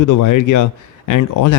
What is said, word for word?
to the wired gear and all